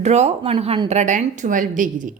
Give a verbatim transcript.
Draw one hundred twelve degree.